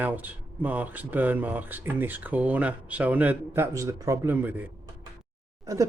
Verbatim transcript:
out marks, burn marks in this corner, so I know that was the problem with it. At the